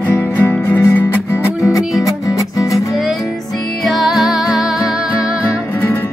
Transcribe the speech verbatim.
(no speech)